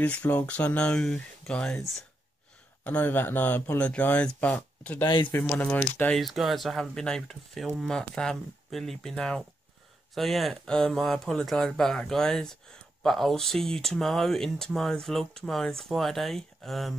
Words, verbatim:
Vlogs. I know, guys, I know that and I apologise, but today's been one of those days, guys. I haven't been able to film much, I haven't really been out, so yeah, um, I apologise about that, guys, but I'll see you tomorrow in tomorrow's vlog. Tomorrow's Friday, um,